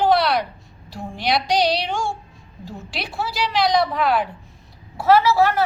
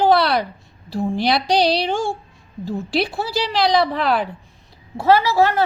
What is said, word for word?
আর দুনিয়াতে এই রূপ দুটি খুঁজে মেলা ভার। ঘন ঘন